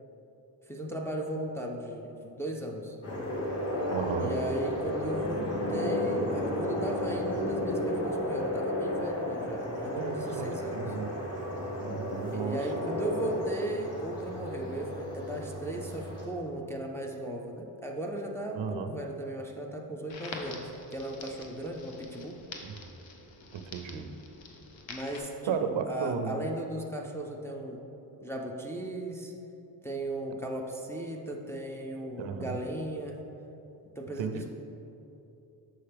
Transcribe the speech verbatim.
Fiz um trabalho voluntário de dois anos. E Aham. aí, quando eu voltei, aí quando eu tava indo, uma das minhas perguntas, tipo, eu tava bem velho, né, já, já tinha dezesseis anos. E aí, Nossa. quando eu voltei, outra morreu. Eu, é das três, só ficou uma, que era a mais nova, né? Agora ela já tá um pouco Aham. velha também, eu acho que ela tá com uns oito nove anos. Que ela é um cachorro grande, uma pitbull. Entendi. Mas, Cara, tipo, a- bacana. além do- dos cachorros, eu tenho jabutis, tenho calopsita, tenho Aham. galinha. Tô precisando Entendi. disso.